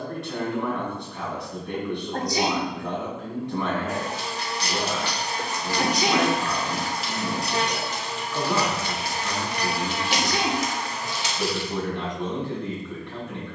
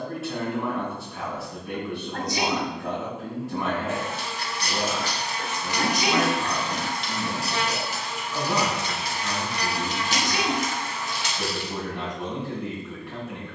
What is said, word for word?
returned to my uncle's palace, the vapors of the wine got up into my head. Voila! I went to my apartment and went to bed. A lot of times, I'm feeling cheerful. But the porter not willing to leave good company